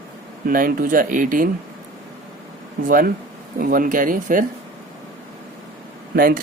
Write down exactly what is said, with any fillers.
nine to जा eighteen, one one carry, फिर nine